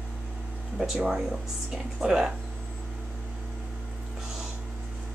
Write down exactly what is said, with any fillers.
I bet you are, you little skank. Look at that.